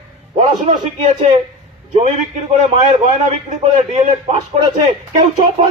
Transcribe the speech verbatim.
পড়াশোনা শিখিয়েছে, জমি বিক্রি করে, মায়ের গয়না বিক্রি করে ডিএলএড পাস করেছে, কেউ চৌপন